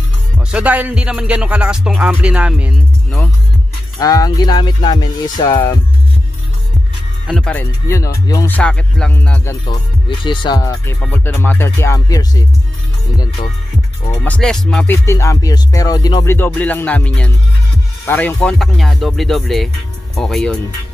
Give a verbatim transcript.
Oh, so dahil hindi naman ganun kalakas tong ampli namin, no? Uh, ang ginamit namin is uh, ano pa rin, yun no, yung socket lang na ganito, which is uh, capable to ng mga thirty amperes eh. Yung ganito. O mas less, mga fifteen amperes, pero dinoble-doble lang namin yan. Para yung contact niya, doble-doble, okay yun.